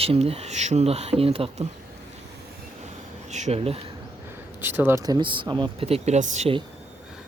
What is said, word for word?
Şimdi şunu da yeni taktım. Şöyle. Çıtalar temiz ama petek biraz şey.